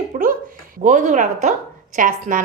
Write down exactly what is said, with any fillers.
ఇప్పుడు గోధుమ రవ్వతో చేస్తున్నాను.